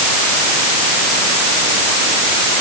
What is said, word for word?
(no speech)